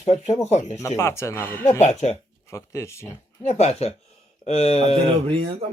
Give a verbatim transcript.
spać w samochodzie. Na pacę nawet. Na pacę. Faktycznie. Na pacę. E... A ten Lublin tam